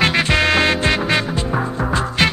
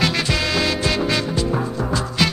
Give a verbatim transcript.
(no speech)